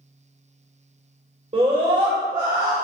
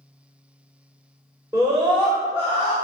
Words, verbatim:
(no speech)